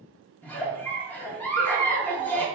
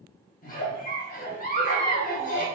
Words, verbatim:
(no speech)